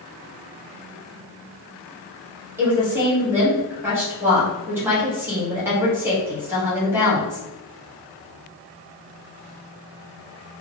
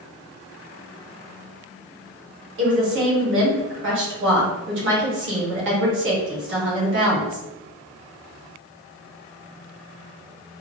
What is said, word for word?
It was the same limp, crushed walk which Mike had seen when Edward's safety still hung in the balance.